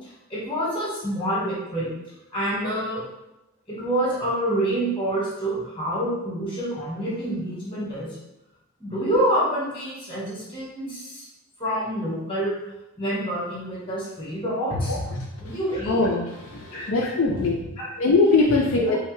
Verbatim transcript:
It was a small victory, and uh, it was a reinforced how crucial community engagement is. Do you often face resistance from local when working with the stray dogs? What do you feel? Oh, definitely. Many people feel